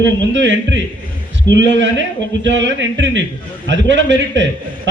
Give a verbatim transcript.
ముందు ఎంట్రీ స్కూల్లో కానీ ఒక ఉద్యోగాలు కానీ ఎంట్రీ నీకు అది కూడా మెరిటే.